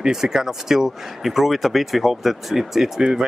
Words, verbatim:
If we kind of still improve it a bit, we hope that it, it